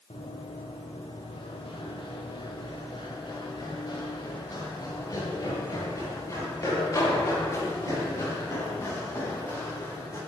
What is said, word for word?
(no speech)